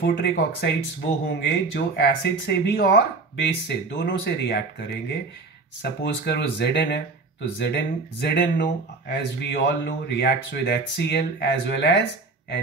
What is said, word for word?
फुटरिक oxides वो होंगे जो एसिड से भी और बेस से दोनों से रिएक्ट करेंगे। सपोज करो Z N है तो Z N Z N O as we all know reacts with H C l as well as